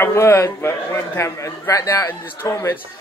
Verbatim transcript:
I would, but one time, right now in this torment,